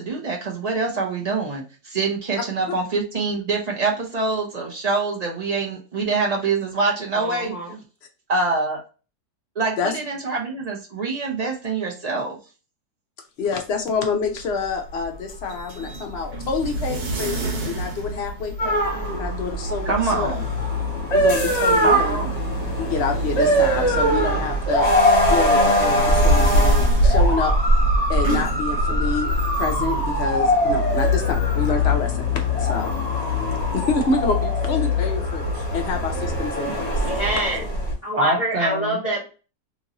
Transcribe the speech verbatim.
to do that because what else are we doing? Sitting, catching up on fifteen different episodes of shows that we ain't, we didn't have no business watching, no way. Uh-huh. Uh, like that's, put it into our business, reinvest in yourself. Yes, that's why I'm gonna make sure uh, this time when I come out, totally paid free. We're not doing halfway paid. We're not doing so. Come on. So we're gonna be totally paid. We get out here this time, so we don't have to deal with showing up and not being fully present because no, not this time. We learned our lesson, so we're gonna be fully paid free and have our systems in place. And I love, I love that